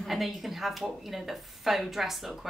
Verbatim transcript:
and then you can have what, you know, the faux dress look,